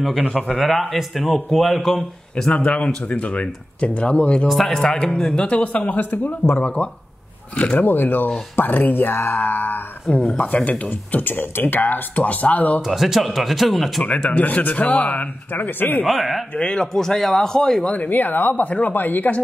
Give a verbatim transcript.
lo que nos ofrecerá este nuevo Qualcomm Snapdragon ochocientos veinte. ¿Tendrá modelo...? Está, está, ¿No te gusta cómo gesticula? ¿Barbacoa? ¿Tendrá modelo parrilla mmm, para hacerte tus, tus chuleticas, tu asado? ¿Tú has hecho, tú has hecho una chuleta? Una chuleta, claro que sí. Mueve, ¿eh? Yo los puse ahí abajo y madre mía, daba para hacer una paellica